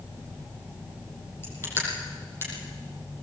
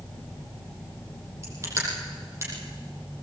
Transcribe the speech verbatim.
(no speech)